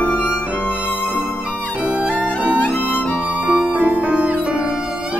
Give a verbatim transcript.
(no speech)